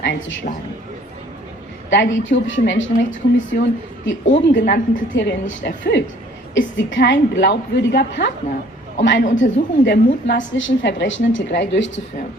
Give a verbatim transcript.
einzuschlagen. Da die äthiopische Menschenrechtskommission die oben genannten Kriterien nicht erfüllt, ist sie kein glaubwürdiger Partner, um eine Untersuchung der mutmaßlichen Verbrechen in Tigray durchzuführen.